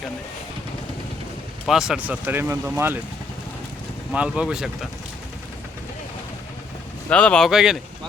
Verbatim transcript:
पासष्ट सत्तर M M तो माल आहे, माल बघू शकता. दादा भाव काय गेले?